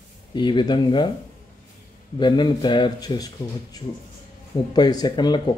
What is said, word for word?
ఈ విధంగా వెన్నను తయారు చేసుకోవచ్చు. ముప్పై సెకండ్లకు